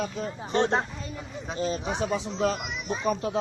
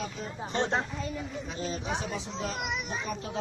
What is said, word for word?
kasabasında bu kampta da